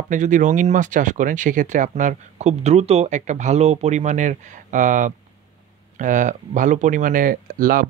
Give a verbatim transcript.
আপনি যদি রঙিন মাছ চাষ করেন সেক্ষেত্রে আপনার খুব দ্রুত একটা ভালো পরিমাণের ভালো পরিমাণে লাভ